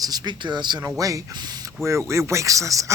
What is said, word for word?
to speak to us in a way where it wakes us up.